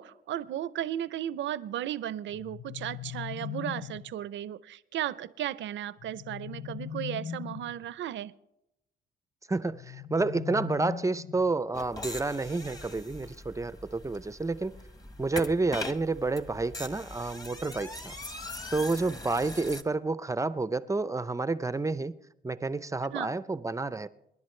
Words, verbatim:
और वो कहीं न कहीं बहुत बड़ी बन गई हो, कुछ अच्छा या बुरा असर छोड़ गई हो। क्या क क्या कहना है आपका इस बारे में? कभी कोई ऐसा माहौल रहा है? मतलब इतना बड़ा चीज़ तो अ, बिगड़ा नहीं है कभी भी मेरी छोटी हरकतों की वज़ह से, लेकिन मुझे अभी भी याद है मेरे बड़े भाई का ना अ, मोटर बाइक था। तो वो जो बाइक एक बार वो खराब हो गया तो अ, हमारे घर में ही मैकेनिक साहब हाँ, आए, वो बना रहे।